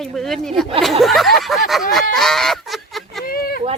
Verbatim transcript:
มืออื่นนี่นะหัว